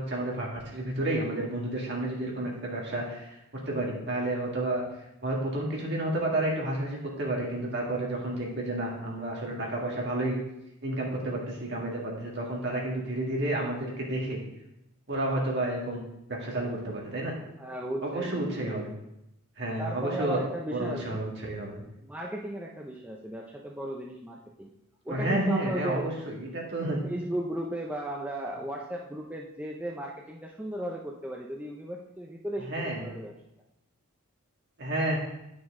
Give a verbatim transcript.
হচ্ছে আমাদের ভা ভার্সিটির ভিতরেই আমাদের বন্ধুদের সামনে যদি এরকম একটা ব্যবসা করতে পারি, তাহলে হয়তোবা হয় প্রথম কিছুদিন হয়তোবা তারা একটু হাসাহাসি করতে পারে। কিন্তু তারপরে যখন দেখবে যে না আমরা আসলে টাকা-পয়সা ভালোই ইনকাম করতে পারতেছি, কামাইতে পারতেছি, তখন তারা কিন্তু ধীরে, ধীরে আমাদেরকে দেখে ওরাও হয়তোবা এরকম ব্যবসা চালু করতে পারে, তাই না? হ্যাঁ, উৎসাহিত অবশ্যই উৎসাহী হবে। হ্যাঁ, তারপরে অবশ্য আবার একটা ওরা বিষয় উৎসাহ আছে, উৎসাহী হবে। মার্কেটিং এর একটা বিষয় আছে। ব্যবসাতে বড় জিনিস মার্কেটিং। ওটা হ্যাঁ, কিন্তু হ্যাঁ, আমরা ওই হ্যাঁ, যে অবশ্যই। এটা তো ফেসবুক গ্রুপে বা আমরা হোয়াটসঅ্যাপ গ্রুপে যে যে মার্কেটিংটা সুন্দরভাবে করতে পারি, যদি ইউনিভার্সিটির ভিতরে শুরু হ্যাঁ, করতে পারি ব্যবসাটা। হ্যাঁ।